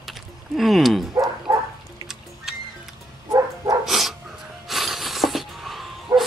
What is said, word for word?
Mmm.